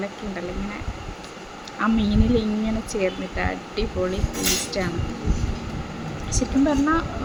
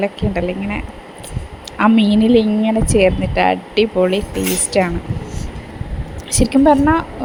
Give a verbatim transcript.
ഇതൊക്കെ ഉണ്ടല്ലോ ഇങ്ങനെ ആ മീനിൽ ഇങ്ങനെ ചേർന്നിട്ട് അടിപൊളി ടേസ്റ്റാണ്. ശരിക്കും പറഞ്ഞാൽ